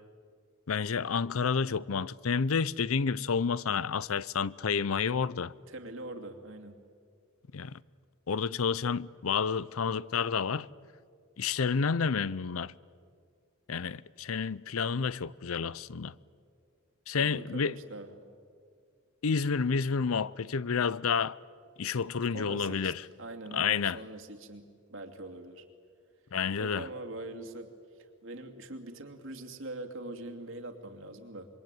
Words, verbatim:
Bence Ankara'da çok mantıklı. Hem de işte dediğin gibi savunma sanayi, Aselsan, Tayyip Mayı orada. Temeli orada aynen. Yani orada çalışan bazı tanıdıklar da var. İşlerinden de memnunlar. Yani senin planın da çok güzel aslında. Sen Bakalım bir işte abi. İzmir, İzmir muhabbeti biraz daha iş oturunca Sonrası için. olabilir. Aynen aynen. Aynen. Sonrası için belki olabilir. Bence de. Bakalım abi hayırlısı. Benim şu bitirme projesiyle alakalı hocaya bir mail atmam lazım da.